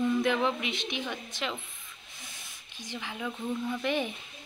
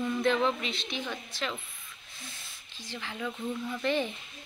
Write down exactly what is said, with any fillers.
ঘুম দেবো, বৃষ্টি হচ্ছে, উফ কি যে ভালো ঘুম হবে।